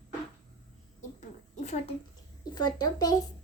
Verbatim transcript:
y foto, y foto